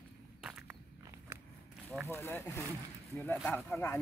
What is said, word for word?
Hội đấy, như lại tạo thang ngại.